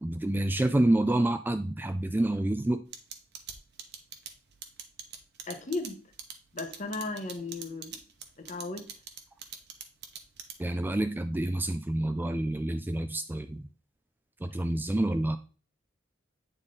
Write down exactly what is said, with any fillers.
بت- مش شايفه ان الموضوع معقد حبتين او يخنق؟ اكيد، بس انا يعني اتعودت. يعني بقالك قد ايه مثلا في الموضوع الهيلثي لايف ستايل؟ فتره من الزمن ولا؟